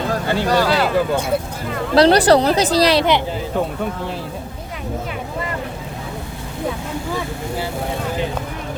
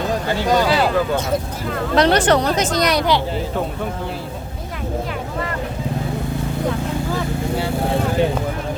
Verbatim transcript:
อันนี้มันก็บอกครับบางลูกสูงมันคือชิ้นใหญ่แท้ส่งต้องชิ้นใหญ่แท้ใหญ่ใหญ่เพราะว่าเหลือแพมเพิร์ส